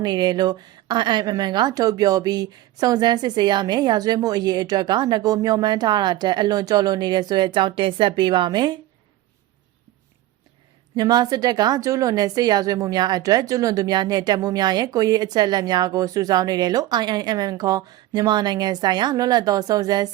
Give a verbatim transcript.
နေတယ်လို့ I M M ကထုတ်ပြောပြီးစုံစမ်းစစ်ဆေးရမယ်ရာဇဝတ်မှုအရေးအတွက်ကငကိုမျှော်မှန်းထားတာတက်အလွန်ကျော်လွန်နေတဲ့ဆိုတဲ့အကြောင်းတင်ဆက်ပေးပါမယ်မြန်မာစစ်တပ်ကကျူးလွန်တဲ့စစ်ရာဇဝတ်မှုများအတွက်ကျူးလွန်သူများနဲ့တပ်မှုများရဲ့ကိုယ်ရေးအချက်အလက်များကိုစုဆောင်းနေတယ်လို့ I M M ခေါ်မြန်မာနိုင်ငံဆိုင်ရာလွတ်လပ်သောစုံစမ်း